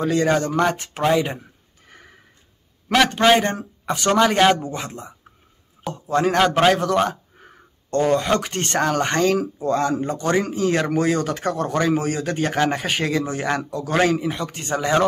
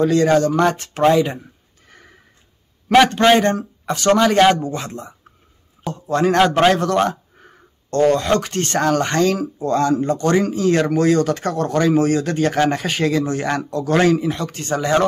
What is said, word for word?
oo la yiraahdo Matt Bryden. Matt Bryden af Soomaaliga aad buu ugu hadlaa. Waa nin aad private ah oo xogtiisa aan lahayn oo aan la qorin in yar mooyo dad ka qorqoray mooyo dad yaqaan ka sheegeen mooyo aan ogolayn in xogtiisa la helo.